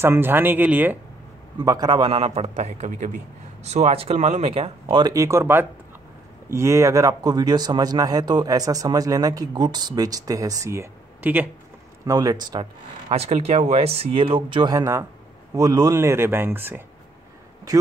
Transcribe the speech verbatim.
समझाने के लिए बकरा बनाना पड़ता है कभी कभी। सो आजकल मालूम है क्या, और एक और बात, ये अगर आपको वीडियो समझना है तो ऐसा समझ लेना कि गुड्स बेचते हैं सीए, ठीक है। Now let's start. आजकल क्या हुआ है, सीए लोग जो है ना वो लोन ले रहे बैंक से।